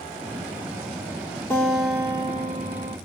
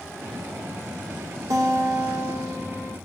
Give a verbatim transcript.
(no speech)